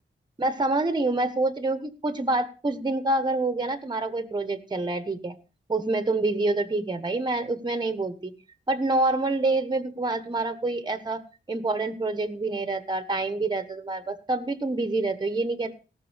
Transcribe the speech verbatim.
मैं समझ रही हूँ, मैं सोच रही हूँ कि कुछ बात कुछ दिन का अगर हो गया ना, तुम्हारा कोई प्रोजेक्ट चल रहा है ठीक है, उसमें तुम बिजी हो तो ठीक है भाई, मैं उसमें नहीं बोलती। बट नॉर्मल डेज में भी तुम्हारा तुम्हारा कोई ऐसा इंपॉर्टेंट प्रोजेक्ट भी नहीं रहता, टाइम भी रहता तुम्हारे पास, तब भी तुम बिजी रहते हो, ये नहीं कहते।